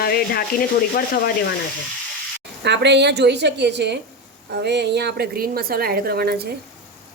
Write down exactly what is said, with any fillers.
હવે ઢાંકીને થોડીક વાર થવા દેવાના છે. આપણે અહીંયા જોઈ શકીએ છીએ. હવે અહીંયા આપણે ગ્રીન મસાલા એડ કરવાના છે.